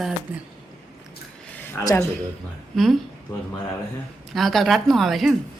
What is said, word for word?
ચાલ હમ હા કાલ રાતનો આવે છે ને